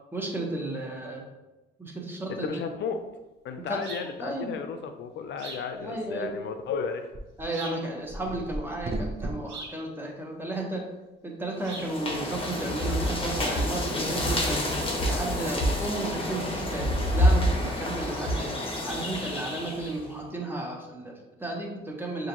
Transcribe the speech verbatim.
مشكلة ال مشكلة انت الشاطئ مش إن هتموت، انت عادي محدش يعني انت هتجيلها أيوه فيروسك وكل حاجه عادي، بس أيوه يعني الموضوع بيبقى رخم. أيوه يعني كان أصحابي اللي كانوا معايا كان- كانوا كانوا كانوا ثلاثة الثلاثة كانوا ضغط بيعملوا انتصار يعني مصر لحد أمه في البيت لا أنا كنت بكمل لحد عارف أنت العلامات اللي بيبقوا حاطينها في البتاع دي كنت بكمل